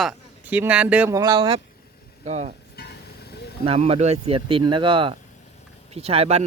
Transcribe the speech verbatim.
ทีมงานเดิมของเราครับก็นำมาด้วยเสียตินแล้วก็พี่ชายบ้าน